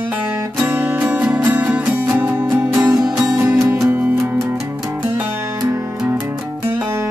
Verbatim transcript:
(no speech)